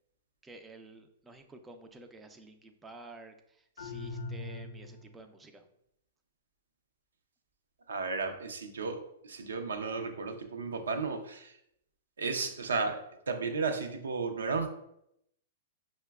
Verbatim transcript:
que él nos inculcó mucho lo que es así Linkin Park, System y ese tipo de música. A ver, a- si yo, si yo mal no recuerdo, tipo mi papá no, es, o sea, también era así, tipo, no era un